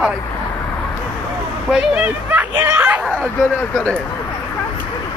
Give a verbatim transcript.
Wait, no. I got it, I got it.